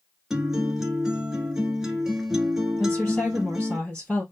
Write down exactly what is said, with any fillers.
Mister Sagramore saw his foe.